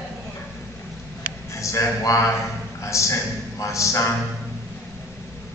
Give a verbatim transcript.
Is that why I sent my son